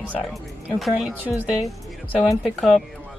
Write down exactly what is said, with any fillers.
Sorry. It's currently Tuesday, so I went pick up